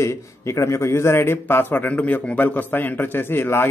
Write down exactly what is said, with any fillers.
ఇక్కడ మీ యొక్క user ID password రెండు మీ యొక్క మొబైల్కి వస్తాయి. ఎంటర్ చేసి లాగిన్